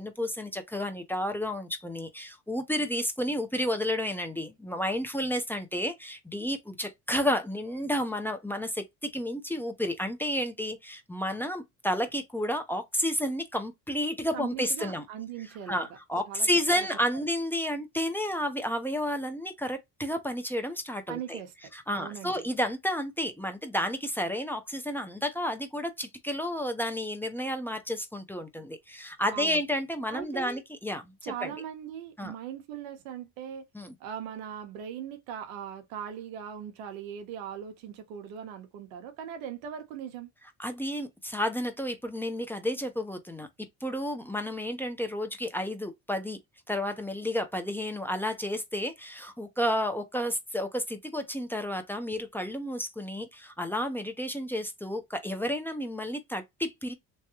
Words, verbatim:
వెన్నుపూసని చక్కగా నిటారుగా ఉంచుకొని, ఊపిరి తీసుకొని, ఊపిరి వదలడమేనండి. మైండ్‌ఫుల్‌నెస్ అంటే డీప్ చక్కగా నిండా మన మన శక్తికి మించి ఊపిరి. అంటే ఏంటి? మన తలకి కూడా ఆక్సిజన్‌ని కంప్లీట్‌గా కంప్లీట్‌గా పంపిస్తున్నాం. ఆ! అందించేలాగా. చాలా చక్కగా ఆక్సిజన్ చెప్పారు. అందింది అంటేనే అవి అవయవాలన్నీ కరెక్ట్‌గా పనిచేయడం స్టార్ట్ పని అవుతాయి. చేస్తాయి. ఆ! సో, అవునండి. ఇదంతా అంతే. అంటే దానికి సరైన ఆక్సిజన్ అందక అది కూడా చిటికెలో దాని నిర్ణయాలు మార్చేసుకుంటూ ఉంటుంది. అదే అవును. ఏంటంటే మనం అంటే దానికి యాహ్! చెప్పండి. చాలామంది ఆ! మైండ్‌ఫుల్‌నెస్ అంటే హ్మ్. ఆహ్, మన బ్రెయిన్‌ని కా ఆహ్, ఖాళీగా ఉంచాలి. ఏది ఆలోచించకూడదు అని అనుకుంటారు. కానీ అది ఎంతవరకు నిజం? అది సాధనతో ఇప్పుడు నేను మీకు అదే చెప్పబోతున్నా. ఇప్పుడు మనం ఏంటంటే రోజుకి ఐదు, పది తర్వాత మెల్లిగా పదిహేను అలా చేస్తే ఒక ఒక స్ ఒక స్థితికొచ్చిన తర్వాత మీరు కళ్ళు మూసుకొని అలా మెడిటేషన్ చేస్తూ క ఎవరైనా మిమ్మల్ని తట్టి పిల్